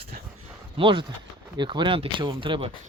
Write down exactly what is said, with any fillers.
Можете, як варіант, якщо вам треба